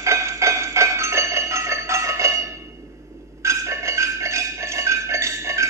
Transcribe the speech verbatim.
(no speech)